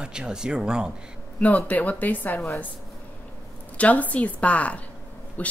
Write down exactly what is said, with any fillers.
Oh, jealous, you're wrong. No, they, what they said was, jealousy is bad.